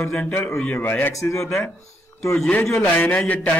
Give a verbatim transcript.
Horizontal और ये Y axis होता है। तो ये जो लाइन है ये टाइम